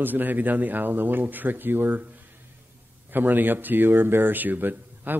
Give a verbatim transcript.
No one's going to have you down the aisle. No one will trick you or come running up to you or embarrass you. But I